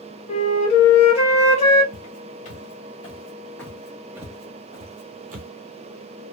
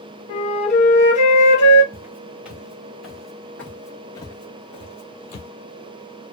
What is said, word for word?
(no speech)